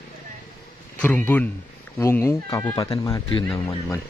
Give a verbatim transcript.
Brumbun, Wungu, Kabupaten Madiun, teman-teman.